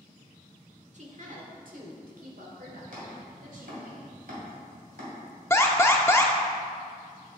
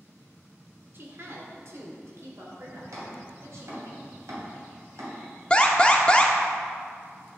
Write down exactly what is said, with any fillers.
She had, too, to keep up her diet, but she